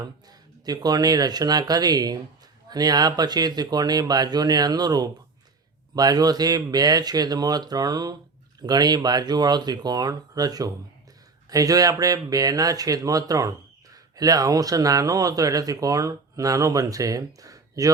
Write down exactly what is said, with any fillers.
ત્રિકોણની રચના કરી અને આ પછી ત્રિકોણની બાજુને અનુરૂપ બાજુથી બે છેદમાં ત્રણ ગણી બાજુવાળો ત્રિકોણ રચો. અહીં જોઈએ આપણે બેના છેદમાં ત્રણ એટલે અંશ નાનો હતો એટલે ત્રિકોણ નાનો બનશે. જો